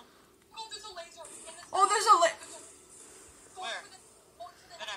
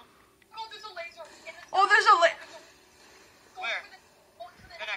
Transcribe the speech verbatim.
Oh, there's a laser. Oh, there's a laser. Where?